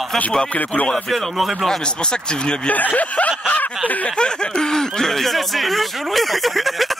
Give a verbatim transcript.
J'ai pas appris les couleurs à la fête. En noir et blanc. Ah, mais c'est pour ça que t'es venu habillé. On lui disait, c'est chelou.